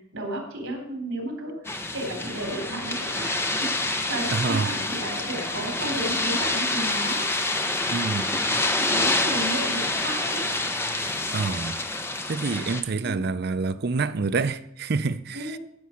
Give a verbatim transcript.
Đầu óc chị á, nếu mà cứ để ở một ở lại ấy, thì toàn suy nghĩ Ờ. của chị là sẽ có xu hướng rối loạn tâm thần nhiều lắm. Ừm. Chị có bị những cái hiện tượng đấy không? Ờ, thế thì em thấy là là là là cũng nặng rồi đấy. Ừm.